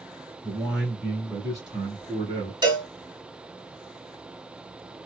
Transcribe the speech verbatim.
the wine being by this time poured out.